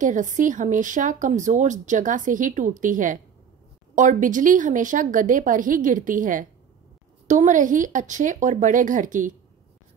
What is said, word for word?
कि रस्सी हमेशा कमज़ोर जगह से ही टूटती है और बिजली हमेशा गधे पर ही गिरती है। तुम रही अच्छे और बड़े घर की,